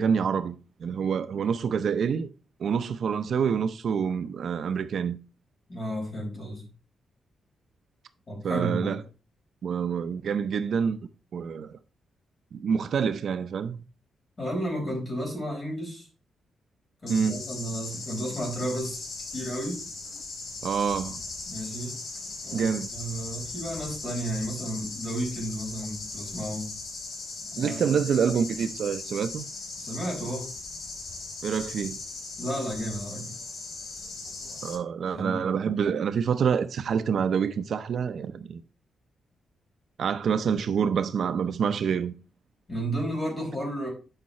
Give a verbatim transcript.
غني عربي. يعني هو هو نصه جزائري ونصه فرنساوي ونصه آه، امريكاني. اه فهمت قصدي. طب حلو والله. فلا، و- جامد جدا ومختلف يعني، فاهم. أنا لما كنت بسمع إنجلش كنت امم. مثلا أنا كنت بسمع ترافيس كتير أوي. اه. ماشي. جامد. آه، في بقى ناس تانية يعني مثلا ذا ويكند مثلا كنت بسمعه. لسه آه، منزل ألبوم جديد، صحيح سمعته؟ سمعته أهو. ايه رايك فيه؟ لا لا جامد على فكرة. اه لا، انا انا يعني بحب، انا في فتره اتسحلت مع ذا ويكند سحله يعني. قعدت مثلا شهور بسمع ما بسمعش غيره. من ضمن برضه حوار